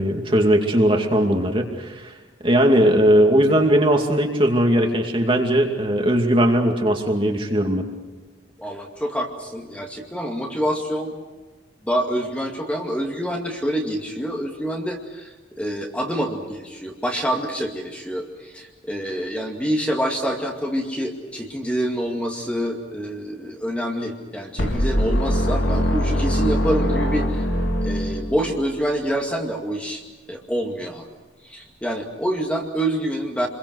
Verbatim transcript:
çözmek için uğraşmam bunları. E, Yani e, o yüzden benim aslında ilk çözmem gereken şey bence e, özgüven ve motivasyon diye düşünüyorum ben. Vallahi çok haklısın gerçekten ama motivasyon da özgüven çok önemli ama özgüven de şöyle gelişiyor. Özgüven de e, adım adım gelişiyor. Başardıkça gelişiyor. E, yani bir işe başlarken tabii ki çekincelerin olması e, önemli. Yani çekincelerin olmazsa ben bu işi kesin yaparım gibi bir e, boş bir özgüvenle girersen de o iş e, olmuyor abi. Yani o yüzden özgüvenin ben